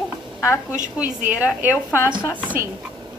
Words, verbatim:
A cuscuzeira eu faço assim.